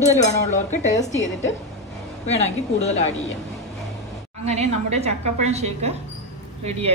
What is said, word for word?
കൂടുതൽ വേണമുള്ളവർക്ക് ടേസ്റ്റ് ചെയ്തിട്ട് വേണമെങ്കിൽ കൂടുതൽ ആഡ് ചെയ്യാം. അങ്ങനെ നമ്മുടെ ചക്കപ്പഴം ഷേക്ക് റെഡിയായി.